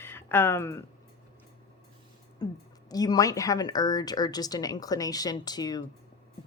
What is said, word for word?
um, you might have an urge or just an inclination to